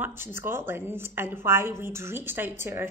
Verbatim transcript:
much in Scotland and why we'd reached out to our